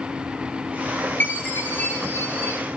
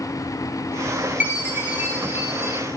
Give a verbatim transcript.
(no speech)